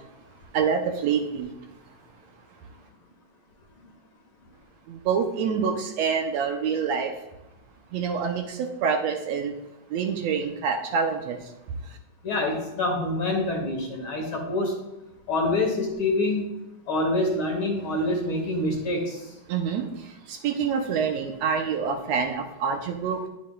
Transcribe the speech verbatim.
I love the flaky, both in books and uh, real life. You know, a mix of progress and lingering ca- challenges. Yeah, it's the human condition. I suppose always striving, always learning, always making mistakes. Mm-hmm. Speaking of learning, are you a fan of audiobook?